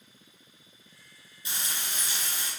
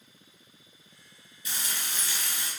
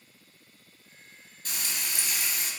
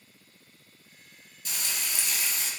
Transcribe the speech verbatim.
(no speech)